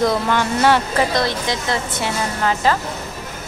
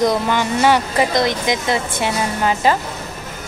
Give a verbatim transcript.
So మా అన్న అక్కతో ఇద్దరితో వచ్చానన్నమాట.